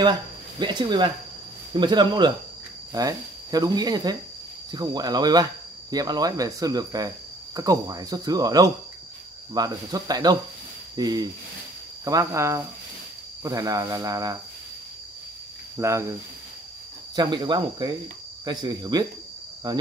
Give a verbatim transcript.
vẽ chữ bê ba nhưng mà chất âm cũng được đấy, theo đúng nghĩa như thế chứ không gọi là lò bê ba. Thì em đã nói về sơ lược về các câu hỏi xuất xứ ở đâu và được sản xuất tại đâu, thì các bác uh, có thể là là là là là trang bị cho các bác một cái cái sự hiểu biết